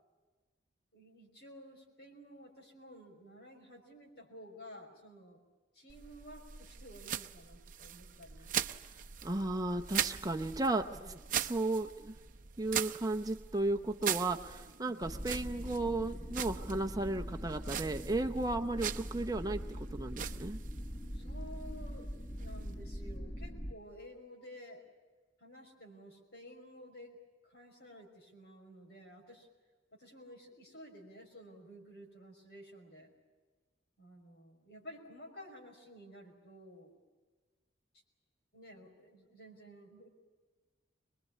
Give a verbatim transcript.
い一応スペイン語私も習い始めた方がそのチームワークとしてはいいのかなとか思ったり。ああ、確かに。じゃあそういう感じということは、なんかスペイン語の話される方々で英語はあんまりお得意ではないってことなんですね。そうなんですよ。結構英語で話してもスペイン語で返されてしまうので、私私も急いでね、その Google トランスレーションであのやっぱり細かい話になるとね、全然